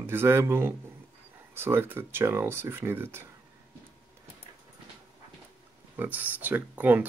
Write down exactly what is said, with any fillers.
Disable selected channels if needed. Let's check control.